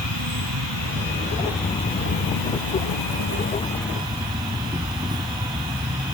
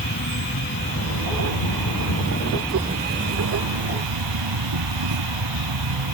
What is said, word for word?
(no speech)